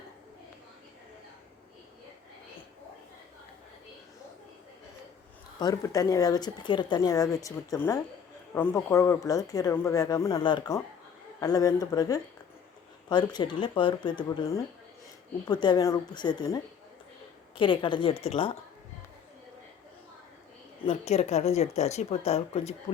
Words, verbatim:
பருப்பு தனியாக வேக வச்சு கீரை தனியாக வேக வச்சு விட்டோம்னா ரொம்ப குழகுழப்பு இல்லாத கீரை ரொம்ப வேகாமல் நல்லாயிருக்கும். நல்லா வெந்த பிறகு பருப்பு சட்டியில் பருப்பு எடுத்து போட்டுக்கின்னு உப்பு தேவையான உப்பு சேர்த்துக்கின்னு கீரையை கடைஞ்சி எடுத்துக்கலாம். கீரை கடைஞ்சி எடுத்தாச்சு. இப்போ த கொஞ்சம் புளி